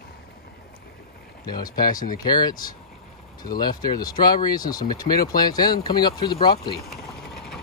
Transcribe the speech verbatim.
Now it's passing the carrots. To the left there, the strawberries and some tomato plants, and coming up through the broccoli.